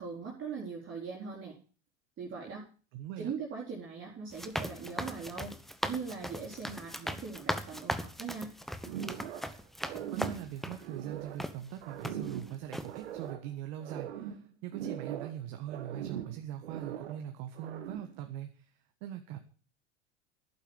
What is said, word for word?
thường mất rất là nhiều thời gian hơn nè. Tuy vậy đó, Đúng rồi ạ. chính cái quá trình này á, nó sẽ giúp cho bạn nhớ bài lâu, như là dễ xem lại mỗi khi mà bạn cần ôn tập đó nha. Hóa ra là việc mất thời gian cho việc tóm tắt và việc sâu đủ hóa ra lại có ích cho việc ghi nhớ lâu dài. Nhưng có chị mà em đã hiểu rõ hơn về vai trò của sách giáo khoa rồi cũng như là có phương pháp học tập này. Rất là cảm